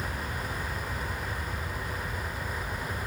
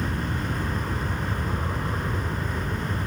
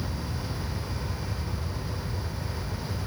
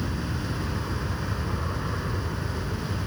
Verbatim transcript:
(no speech)